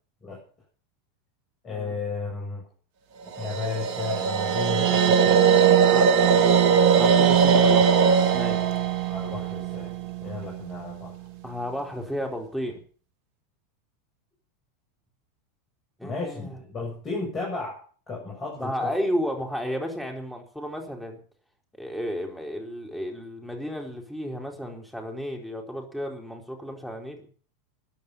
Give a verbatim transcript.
لا. آم، يا باشا على البحر ازاي؟ مين قال لك انها على البحر؟ على بحر فيها بلطيم. ماشي، إيه. بلطيم تبع محافظة مع كفر. ايوه مح... يا باشا يعني المنصورة مثلا، إيه، ال- المدينة اللي فيها مثلا مش على نيل، يعتبر كده المنصورة كلها مش على نيل.